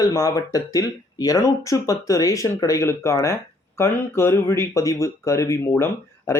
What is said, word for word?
மாவட்டத்தில் இருநூற்று பத்து ரேஷன் கடைகளுக்கான கண் கருவிழி பதிவு கருவி மூலம்